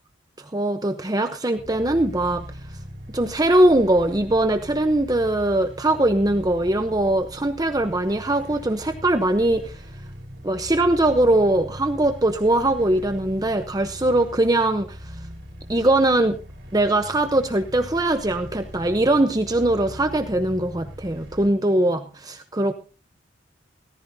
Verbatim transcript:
저도 대학생 때는 막 좀 새로운 거, 이번에 트렌드 타고 있는 거, 이런 거 선택을 많이 하고 좀 색깔 많이 막 실험적으로 한 것도 좋아하고 이랬는데 갈수록 그냥 이거는 내가 사도 절대 후회하지 않겠다. 이런 기준으로 사게 되는 것 같아요. 돈도 그렇고